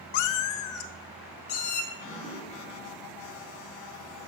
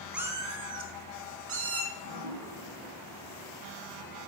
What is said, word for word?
(no speech)